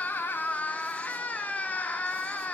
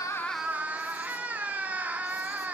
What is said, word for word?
(no speech)